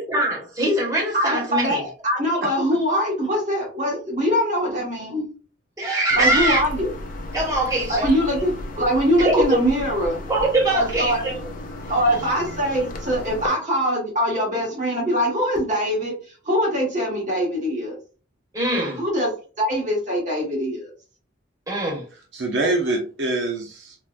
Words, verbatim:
Renaissance. He's a Renaissance man. I know, but who are you? What's that? What we don't know what that means. Like, who are you? Come on, Keisha. Like when you look, like when you look in the mirror. Talk about Keisha. Or if I say to, if I call all your best friend and be like, who is David? Who would they tell me David is? Mm. Who does David say David is? Mm. So David is